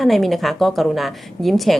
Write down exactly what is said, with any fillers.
ในมีนะคะก็กรุณายิ้มแฉ่ง